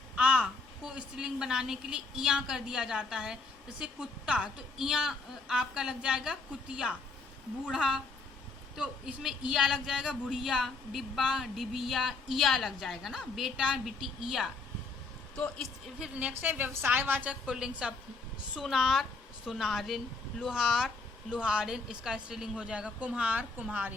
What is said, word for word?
आ को स्त्रीलिंग बनाने के लिए इया कर दिया जाता है। जैसे कुत्ता तो इया आपका लग जाएगा कुतिया। बूढ़ा तो इसमें इया लग जाएगा बुढ़िया। डिब्बा डिबिया इया लग जाएगा ना, बेटा बिटी इया। तो इस फिर नेक्स्ट है व्यवसायवाचक पुल्लिंग शब्द। सुनार सुनारिन, लुहार लुहारिन, इसका स्त्रीलिंग हो जाएगा कुम्हार कुम्हारिन।